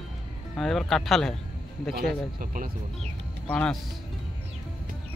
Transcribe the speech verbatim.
हाँ, कटहल है, देखिएगा। पनास, पनास